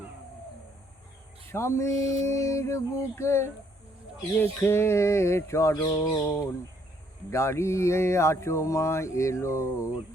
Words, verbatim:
স্বামীর বুকে রেখে চরণ দাঁড়িয়ে আছো মা এলো